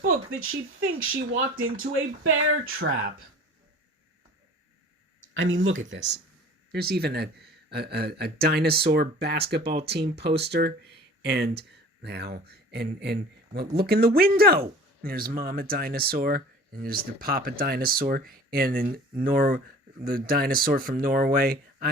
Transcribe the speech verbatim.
book that she thinks she walked into a bear trap. I mean, look at this. There's even a, a, a dinosaur basketball team poster. And now, and, and well, look in the window. There's Mama Dinosaur, and there's the Papa Dinosaur, and then Nor the dinosaur from Norway. I